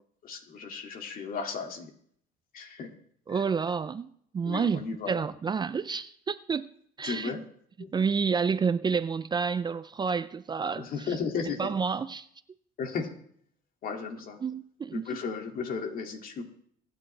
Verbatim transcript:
je suis je suis rassasié. Oh là! Oui, Moi, on y j'éviterais va. la plage. C'est vrai? Oui, aller grimper les montagnes dans le froid et tout ça, c'est pas moi. Moi, j'aime ça. Je préfère je préfère les excursions